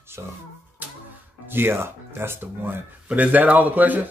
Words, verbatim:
So, yeah, that's the one. But is that all the questions?